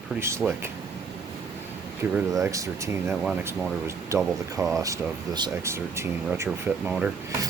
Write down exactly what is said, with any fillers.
pretty slick. Get rid of the X thirteen. That Lennox motor was double the cost of this X thirteen retrofit motor.